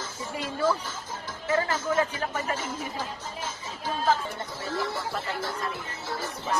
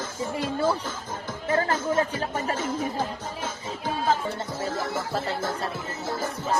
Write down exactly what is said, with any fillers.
si Venus. Pero nagulat sila pagdating nila. Yung bakit makulong magpatay ng sarili ng isda.